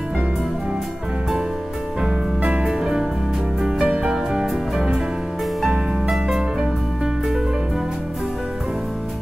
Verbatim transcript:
(no speech)